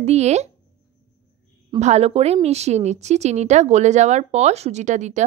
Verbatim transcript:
দিয়ে ভালো করে মিশিয়ে নিচ্ছি। চিনিটা গলে যাওয়ার পর সুজিটা দিতে